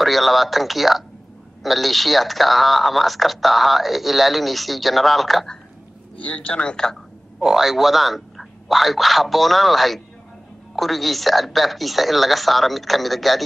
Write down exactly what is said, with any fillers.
afar iyo labaatankii maleeshiyaadka ahaa ama askarta ahaa ee ilaalinaysay generaalka iyo jananka oo ay wadaan waxay ku haboonaan lahayd gurigiisa albaabkiisa in laga saaro mid kamid ah